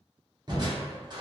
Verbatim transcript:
(no speech)